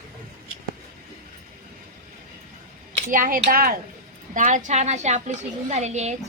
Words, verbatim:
ही आहे डाळ. डाळ छान अशी आपली शिजून झालेली आहे.